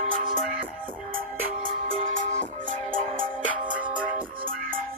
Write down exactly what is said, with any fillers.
(no speech)